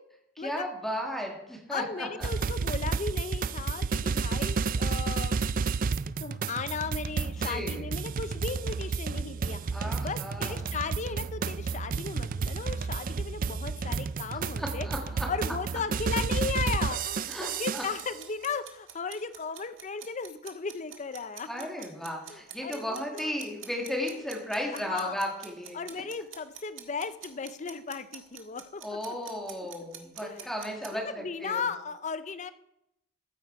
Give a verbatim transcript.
क्या मतलब बात! और मैंने तो उसको बोला भी नहीं था कि भाई अ, तुम आना मेरी शादी में, जी। मैंने कुछ भी इन्विटेशन नहीं दिया। बस तेरी आहा! शादी है ना, तो तेरी शादी में मत बुलाना, और शादी के बिना बहुत सारे काम होते हैं, और वो तो अकेला नहीं आया, उसके साथ भी ना हमारे जो कॉमन फ्रेंड्स हैं ना उसको भी लेकर आया। अरे वाह! ये तो और बहुत ही बेहतरीन सरप्राइज़ रहा होगा हाँ, आपके लिए। और मेरी सबसे बेस्ट बैचलर पार्टी थी वो। ओह! पक्का मैं समझ मतलब सकती बिना हूँ। अ, ऑर्गेनाइज़